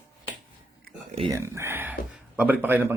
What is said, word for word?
Ayan. Babalik pa kayo ng